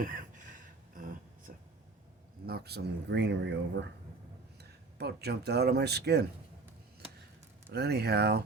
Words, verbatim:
uh, so knock some greenery over. About jumped out of my skin. But anyhow,